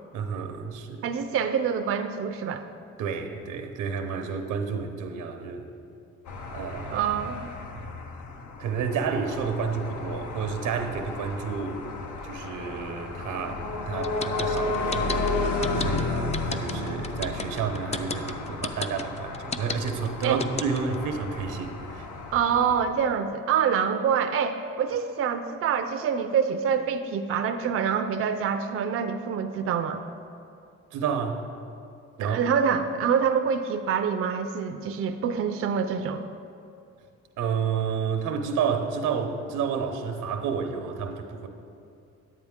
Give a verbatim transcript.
嗯哼，是，还是想更多的关注是吧？对对，对他们来说关注很重要，就是呃，哦，可能在家里受的关注不多，或者是家里给的关注就是他他比较少一点，但是就是在学校呢，就得到大家的关注，而而且说得到的哎，关注又非常开心。哦，这样子啊，难怪。哎，我就想知道，就是你在学校被体罚了之后，然后回到家之后，那你父母知道吗？知道啊，然后呢？然后他，然后他们会体罚你吗？还是就是不吭声的这种？呃，他们知道知道知道我老师罚过我以后，他们就不会。